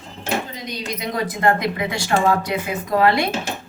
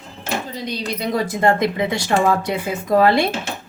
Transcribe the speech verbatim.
చూడండి ఈ విధంగా వచ్చిన తర్వాత ఇప్పుడైతే స్టవ్ ఆఫ్ చేసేసుకోవాలి.